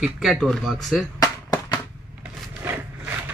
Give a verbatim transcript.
KitKat ஒரு box,